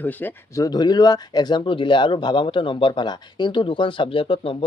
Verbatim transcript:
হৈছে ধৰি লোৱা এক্সামটো দিলে আৰু ভাবামতে নম্বৰ পালা কিন্তু দুখন সাবজেক্টত নম্বৰ